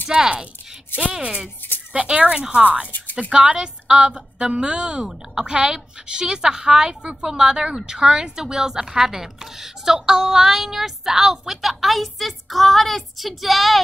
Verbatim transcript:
day is the Erenhad, the goddess of the moon, okay? She's the high, fruitful mother who turns the wheels of heaven. So align yourself with the Isis goddess today.